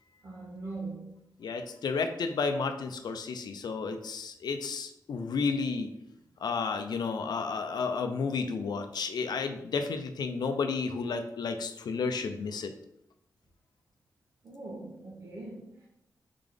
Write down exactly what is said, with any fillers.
Uh, no. Yeah, it's directed by Martin Scorsese, so it's it's really uh you know a, a, a movie to watch. I I definitely think nobody who like likes thriller should miss it. Oh, okay.